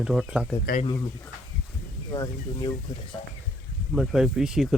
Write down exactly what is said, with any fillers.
રોટલા કે કાંઈ નહીં હિન્દુને એવું કરે છે મારા ભાઈ પીસી